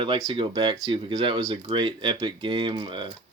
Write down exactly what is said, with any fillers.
I'd like to go back to, because that was a great epic game. Uh,